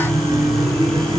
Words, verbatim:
(no speech)